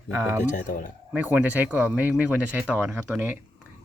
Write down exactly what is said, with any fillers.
ไม่ควรจะใช้ต่อแล้วไม่ควรจะใช้ก่อนไม่ไม่ควรจะใช้ต่อนะครับตัวนี้